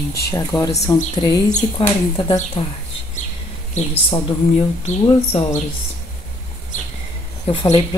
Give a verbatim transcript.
Gente, agora são três e quarenta da tarde. Ele só dormiu duas horas. Eu falei pra